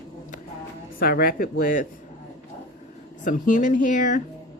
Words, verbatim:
So I wrap it with some human hair